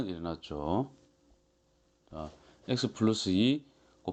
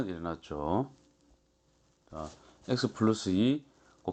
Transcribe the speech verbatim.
일어났죠. 자, x 플러스 이